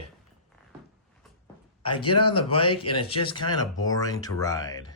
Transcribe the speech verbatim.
I get on the bike and it's just kind of boring to ride.